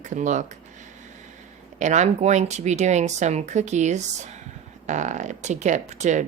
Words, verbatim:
can look. And I'm going to be doing some cookies uh, to get to